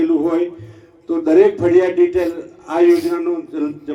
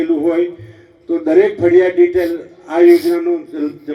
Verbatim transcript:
હોય તો દરેક ફળિયા ડિટેલ આ યોજનાનું